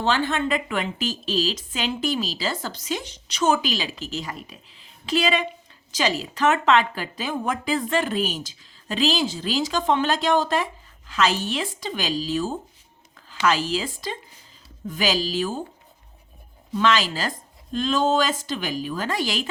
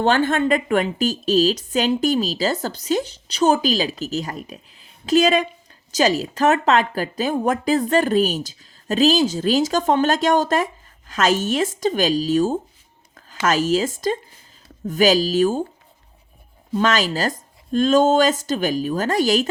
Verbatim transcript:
One hundred twenty eight centimetre सबसे छोटी लड़की की हाइट है। क्लियर है? चलिए थर्ड पार्ट करते हैं। What is the range? Range range का फॉर्मूला क्या होता है? Highest value highest value minus lowest value, है ना, यही था।